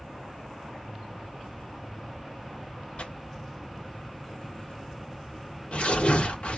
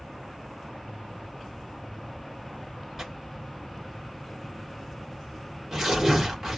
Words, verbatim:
(no speech)